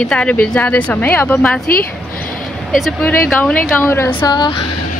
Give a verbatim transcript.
तारेभिर जाँदैछौँ है। अब माथि यो चाहिँ पुरै गाउँ नै गाउँ रहेछ।